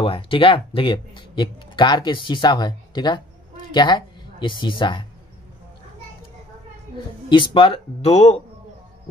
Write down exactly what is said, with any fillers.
हुआ है, ठीक है। देखिए ये कार के शीशा है, ठीक है, क्या है ये शीशा है। इस पर दो